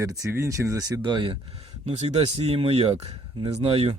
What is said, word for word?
Він ще не засідає. Ну, завжди сіємо як. Не знаю,